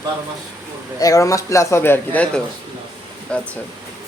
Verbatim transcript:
এগারো মাস প্লাস হবে আর কি, তাই তো? আচ্ছা।